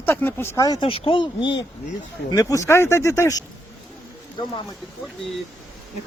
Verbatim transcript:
Так не пускаєте в школу? Ні. Не пускаєте дітей в школу? До мами підходь і